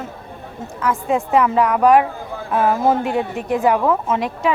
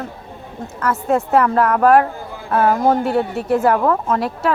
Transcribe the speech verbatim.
আস্তে আস্তে আমরা আবার মন্দিরের দিকে যাব। অনেকটা